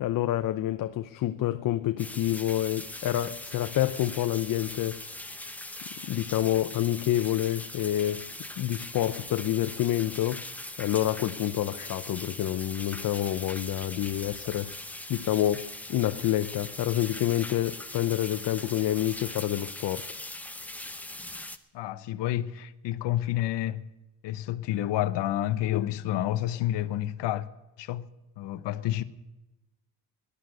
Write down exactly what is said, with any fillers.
e allora era diventato super competitivo e era, si era aperto un po' l'ambiente, diciamo, amichevole e di sport per divertimento, e allora a quel punto ho lasciato perché non, non c'avevo voglia di essere, diciamo, un atleta, era semplicemente spendere del tempo con i miei amici e fare dello sport. Ah sì, poi il confine è sottile, guarda, anche io ho vissuto una cosa simile con il calcio, ho partecipato